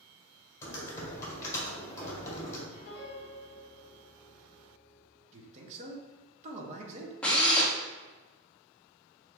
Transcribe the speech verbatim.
Do you think so? Follow Wags in.